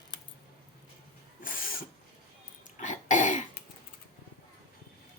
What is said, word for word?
(no speech)